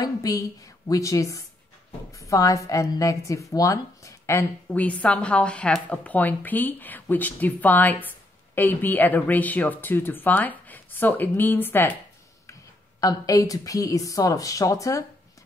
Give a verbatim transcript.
point B, which is five and negative one, and we somehow have a point P which divides A B at a ratio of two to five. So it means that um, A to P is sort of shorter.